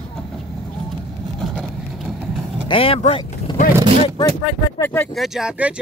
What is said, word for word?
Damn, break, break, break, break, break, break, break, break. Good job, good job.